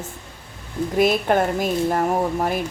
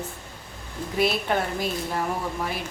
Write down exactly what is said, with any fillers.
grey கலருமே இல்லாமல் ஒரு மாதிரி